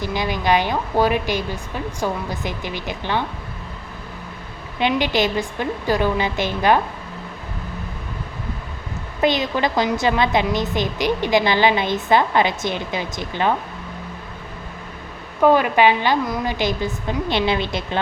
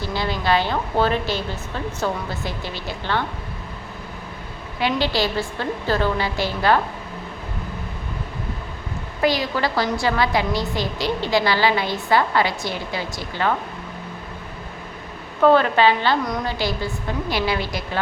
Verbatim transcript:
சின்ன வெங்காயம், ஒரு டேபிள் ஸ்பூன் சோம்பு சேர்த்து விட்டுக்கலாம். ரெண்டு டேபிள் ஸ்பூன் துருவின தேங்காய். இப்போ இது கூட கொஞ்சமாக தண்ணி சேர்த்து இதை நல்லா நைஸாக அரைச்சி எடுத்து வச்சுக்கலாம். இப்போ ஒரு பேனில் மூணு டேபிள் ஸ்பூன் எண்ணெய் விட்டுக்கலாம்.